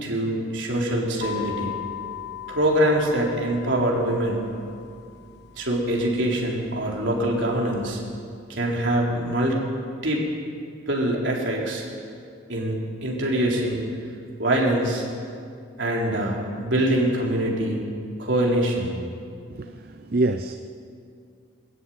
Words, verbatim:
to social stability. Programs that empower women through education or local governance can have multiple effects in introducing violence and uh, building community coalition. Yes,